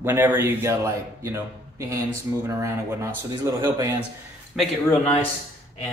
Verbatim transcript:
whenever you got like, you know, your hands moving around and whatnot. So these little hill pans make it real nice.